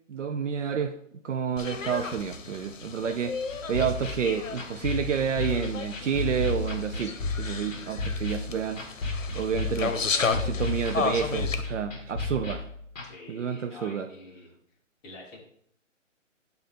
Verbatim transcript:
Dos millonarios como de Estados Unidos. Pues, es verdad que hay autos que es imposible que veáis en, en Chile o en Brasil. Entonces, hay autos que ya superan obviamente los cientos millones de pesos. O sea, absurda. Totalmente absurda.